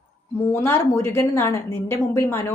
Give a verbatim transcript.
മൂന്നാർ മുരുകൻ എന്നാണ് നിന്റെ മുമ്പിൽ മനോ